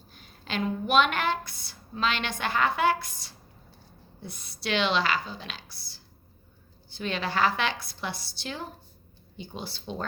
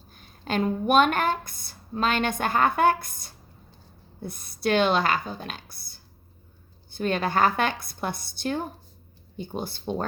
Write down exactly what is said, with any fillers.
And one x minus a half x is still a half of an x. So we have a half x plus two equals four.